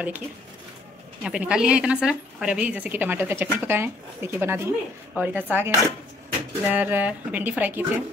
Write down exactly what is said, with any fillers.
देखिए यहाँ पे निकाल लिया है इतना सारा। और अभी जैसे कि टमाटर का चटनी पकाए हैं, देखिए बना दिए। और इधर साग है, इधर भिंडी फ्राई की थे।